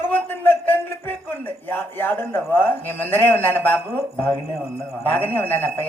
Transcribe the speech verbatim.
భగవంతుని కండ్లు పీక్కుండే. యాడుండవా? నీ ముందరే ఉన్నాను బాబు. బాగానే ఉన్నావా? బాగానే ఉన్నాను అప్పయ్య.